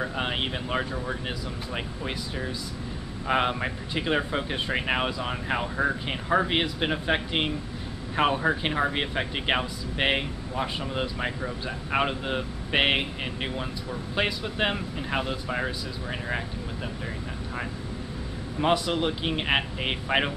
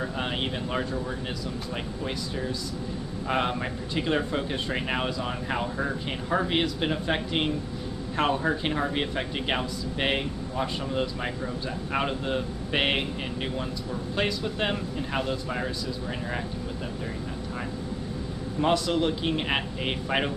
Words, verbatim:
uh, even larger organisms like oysters. Uh, my particular focus right now is on how Hurricane Harvey has been affecting, how Hurricane Harvey affected Galveston Bay, washed some of those microbes out of the bay and new ones were replaced with them, and how those viruses were interacting with them during that time. I'm also looking at a phyto